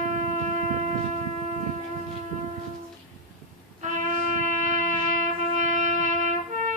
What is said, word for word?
(no speech)